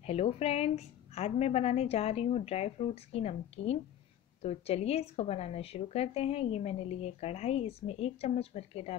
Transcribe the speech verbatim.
Hello friends, आज मैं बनाने जा रही हूँ ड्राई फ्रूट्स की नमकीन। तो चलिए इसको बनाना शुरू करते हैं। ये मैंने ली है कढ़ाई, इसमें एक चम्मच भर के डाल